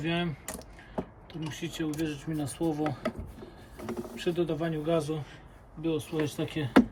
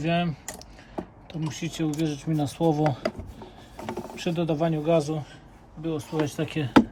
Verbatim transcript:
Wiem, to musicie uwierzyć mi na słowo. Przy dodawaniu gazu było słychać takie